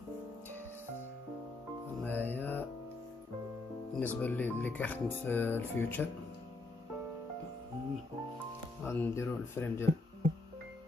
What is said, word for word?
هنايا بالنسبه اللي كيخدم في الفيوتشر غنديرو الفريم ديال